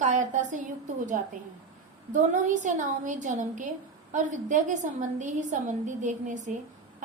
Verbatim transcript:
कायरता से युक्त हो जाते हैं। दोनों ही सेनाओं में जन्म के और विद्या के संबंधी ही संबंधी देखने से